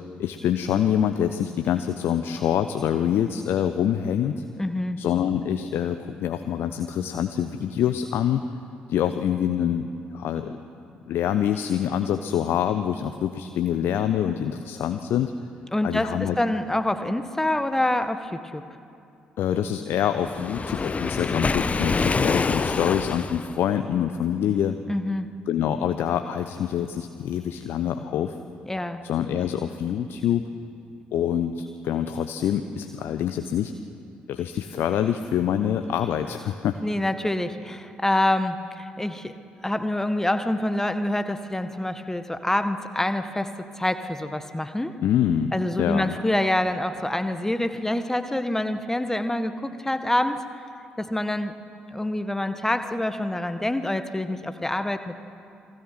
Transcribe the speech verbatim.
ich bin schon jemand, der jetzt nicht die ganze Zeit so am Shorts oder Reels, äh, rumhängt, Mhm. sondern ich, äh, gucke mir auch mal ganz interessante Videos an, die auch irgendwie 'nen, ja, lehrmäßigen Ansatz so haben, wo ich auch wirklich Dinge lerne und die interessant sind. Aber Und die das haben ist halt dann auch auf Insta oder auf YouTube? Äh, das ist eher auf YouTube, auf Instagram gucke ich mir manchmal auch die Storys an von Freunden und Familie. Mhm. Genau, aber da halte ich mich ja jetzt nicht ewig lange auf, Ja. sondern eher so auf YouTube. Und genau, und trotzdem ist es allerdings jetzt nicht richtig förderlich für meine Arbeit. Ne, natürlich. Ähm, ich habe nur irgendwie auch schon von Leuten gehört, dass die dann zum Beispiel so abends eine feste Zeit für so was machen. Mhm, Also, so wie man ja. früher ja dann auch so eine Serie vielleicht hatte, die man im Fernseher immer geguckt hat abends, dass man dann irgendwie, wenn man tagsüber schon daran denkt: „Oh, jetzt will ich mich auf der Arbeit mit